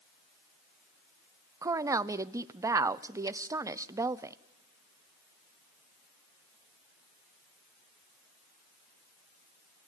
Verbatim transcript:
Coronel made a deep bow to the astonished Belvane.